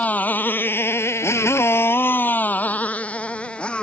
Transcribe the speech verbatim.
(no speech)